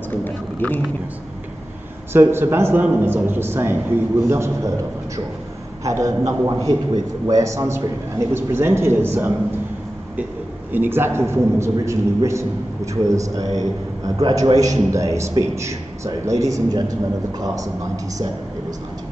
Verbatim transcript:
Let's go back to the beginning. Yes. So, so Baz Luhrmann, as I was just saying, who you will not have heard of, I'm sure, had a number one hit with Wear Sunscreen, and it was presented as um, it, in exactly the form it was originally written, which was a, a graduation day speech. So, ladies and gentlemen of the class of ninety-seven, it was ninety-one.